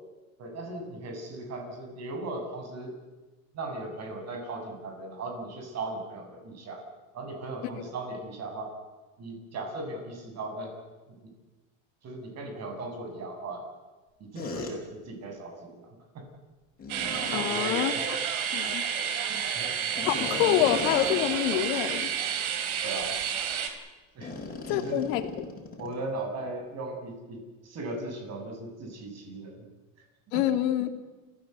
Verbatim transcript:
对，但是你可以试试看，就是你如果同时让你的朋友在靠近那边，然后你去烧你朋友的腋下，然后你朋友如果烧你的腋下的话，你假设没有意识到，但你就是你跟你朋友动作一样的话，你自己会觉得你自己在烧自己。啊，好酷哦！还有这种理论。对啊。这真太酷。我的脑袋用一一四个字形容，就是自欺欺人。嗯嗯。